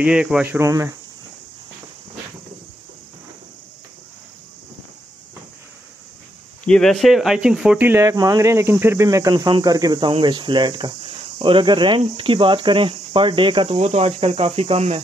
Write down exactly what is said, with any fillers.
ये एक वॉशरूम है। ये वैसे आई थिंक फोर्टी लाख मांग रहे हैं, लेकिन फिर भी मैं कंफर्म करके बताऊंगा इस फ्लैट का। और अगर रेंट की बात करें पर डे का, तो वो तो आजकल काफ़ी कम है।